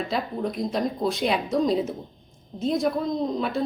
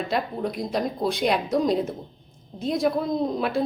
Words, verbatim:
এটা পুরো কিন্তু আমি কষে একদম মেরে দেবো। দিয়ে যখন মাটন